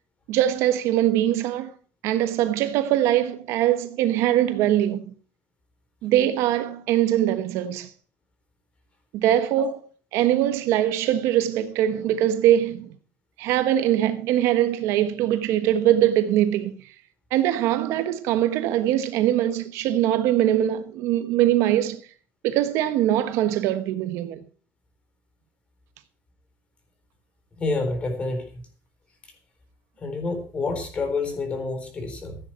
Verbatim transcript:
just as human beings are, and a subject of a life as inherent value. They are ends in themselves. Therefore, animals' lives should be respected because they have an inhe- inherent life to be treated with the dignity. And the harm that is committed against animals should not be minima- m- minimized because they are not considered to be human. Yeah, definitely. And you know what troubles me the most is uh,